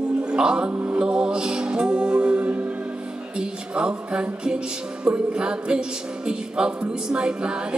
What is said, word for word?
Anna schwul. Ich brauch kein Kitsch und Kapritsch, ich brauch bloß mein Kleid.